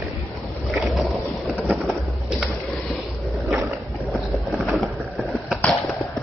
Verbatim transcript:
(no speech)